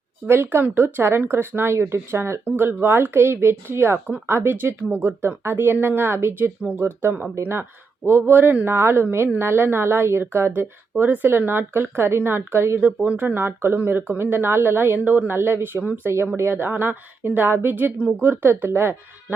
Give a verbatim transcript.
Welcome to Charan Krishna YouTube channel. உங்கள் வாழ்க்கையை வெற்றியாக்கும் அபிஜித் முகூர்த்தம். அது என்னங்க அபிஜித் முகூர்த்தம் அப்படின்னா, ஒவ்வொரு நாளுமே நல்ல நாளாக இருக்காது. ஒரு சில நாட்கள் கரி நாட்கள், இது போன்ற நாட்களும் இருக்கும். இந்த நாள்லலாம் எந்த ஒரு நல்ல விஷயமும் செய்ய முடியாது. ஆனால் இந்த அபிஜித் முகூர்த்தத்தில்